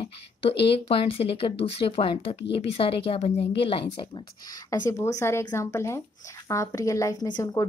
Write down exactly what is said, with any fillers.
तो एक पॉइंट से लेकर दूसरे पॉइंट तक ये भी सारे क्या बन जाएंगे, लाइन सेगमेंट्स। ऐसे बहुत सारे एग्जांपल हैं, आप रियल लाइफ में से उनको